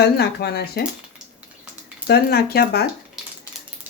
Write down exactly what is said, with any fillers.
તલ નાખવાના છે. તલ નાખ્યા બાદ